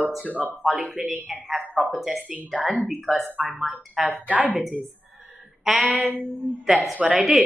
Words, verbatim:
to a polyclinic and have proper testing done because I might have diabetes. And that's what I did.